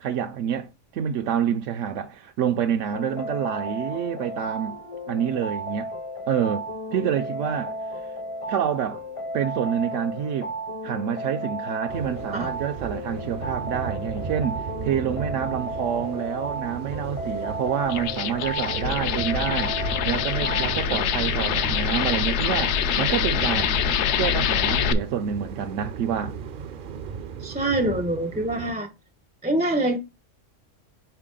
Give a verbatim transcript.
ขยะอย่างเงี้ยที่มันอยู่ตามริมชายหาดอะลงไปในน้ำด้วยแล้วมันก็ไหลไปตามอันนี้เลยอย่างเงี้ยเออพี่ก็เลยคิดว่าถ้าเราแบบเป็นส่วนหนึ่งในการที่หันมาใช้สินค้าที่มันสามารถย่อยสลายทางชีวภาพได้เงี้ยอย่างเช่นเทลงแม่น้ำลำคลองแล้วน้ำไม่เน่าเสียเพราะว่ามันสามารถย่อยสลายได้ดึงได้แล้วก็ไม่แล้วก็ปลอดภัยต่อน้ำอะไรเงี้ยพี่ว่ามันก็เป็นการแก้ปัญหาน้ำเสียส่วนหนึ่งเหมือนกันนะพี่ว่าใช่หนูหนูคิดว่าง่ายๆเลย